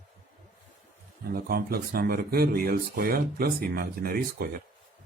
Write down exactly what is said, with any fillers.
அந்த காம்ப்ளெக்ஸ் நம்பருக்கு real square plus imaginary square.